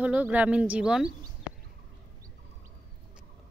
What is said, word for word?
হলো গ্রামীণ জীবন।